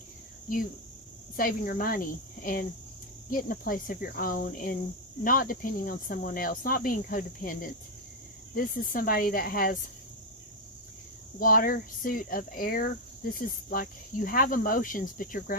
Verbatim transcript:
you saving your money and getting a place of your own and not depending on someone else, not being codependent. This is somebody that has water suit of air. This is like you have emotions, but you're grounded.